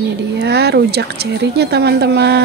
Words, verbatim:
Ini dia rujak cerinya teman-teman.